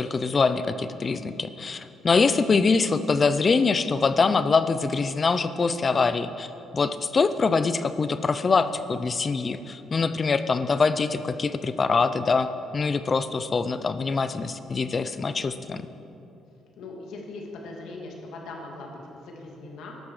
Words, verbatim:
только визуальные какие-то признаки. Ну а если появились вот подозрения, что вода могла быть загрязнена уже после аварии, вот стоит проводить какую-то профилактику для семьи? Ну, например, там давать детям какие-то препараты, да, ну или просто условно там внимательно следить за их самочувствием. Ну, если есть подозрение, что вода могла быть загрязнена,